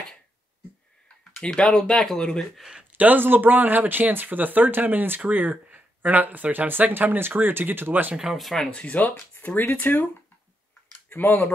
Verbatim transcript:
He battled back a little bit. Does LeBron have a chance for the third time in his career, or not the third time, second time in his career to get to the Western Conference Finals? He's up three to two. Come on, LeBron.